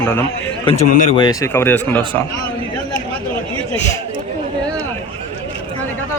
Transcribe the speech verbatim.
ఉంటాను కొంచెం ముందరికి పోయేసి కవర్ చేసుకుంటూ వస్తాం.